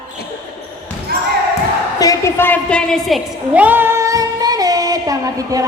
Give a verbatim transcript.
thirty-five twenty-six. One minute ang natitira.